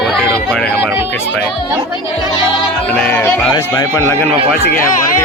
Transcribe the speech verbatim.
પોતેડો પાડે અમારા મુકેશભાઈ અને ભાવેશભાઈ પણ લગ્નમાં પહોંચી ગયા.